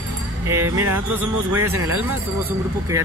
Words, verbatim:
Eh, mira, nosotros somos Huellas en el Alma, somos un grupo que ya